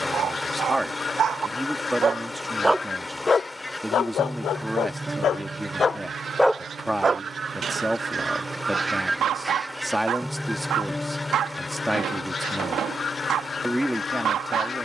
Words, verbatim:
His heart, but he was but an instrument of vengeance, that he was only caressed till he had given death, that pride, that self-love, that madness, silenced discourse, and stifled its moan. I really cannot tell you.